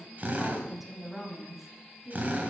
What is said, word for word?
Welcome to the romance.